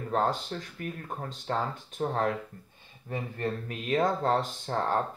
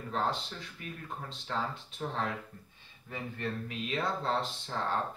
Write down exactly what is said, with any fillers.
den Wasserspiegel konstant zu halten. Wenn wir mehr Wasser